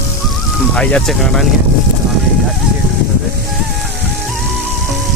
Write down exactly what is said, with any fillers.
ভাই যাচ্ছে কাঁটা নিয়ে, আমি যাচ্ছি।